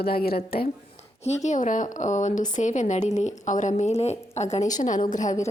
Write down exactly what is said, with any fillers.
ದಾಗಿರುತ್ತೆ. ಹೀಗೆ ಅವರ ಒಂದು ಸೇವೆ ನಡೀಲಿ, ಅವರ ಮೇಲೆ ಆ ಗಣೇಶನ ಅನುಗ್ರಹವಿರಲಿ.